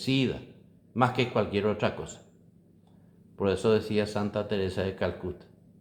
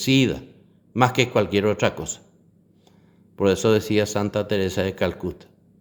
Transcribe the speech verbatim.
SIDA, más que cualquier otra cosa. Por eso decía Santa Teresa de Calcuta.